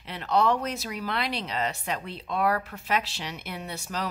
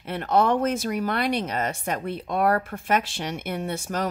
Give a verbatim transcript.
and always reminding us that we are perfection in this moment.